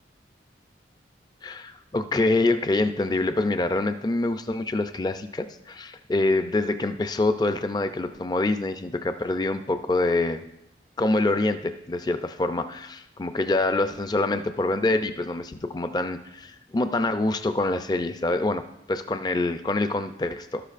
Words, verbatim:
Ok, ok, entendible. Pues mira, realmente a mí me gustan mucho las clásicas. Eh, desde que empezó todo el tema de que lo tomó Disney, siento que ha perdido un poco de, como el oriente, de cierta forma. Como que ya lo hacen solamente por vender y pues no me siento como tan, como tan a gusto con la serie, ¿sabes? Bueno, pues con el, con el contexto.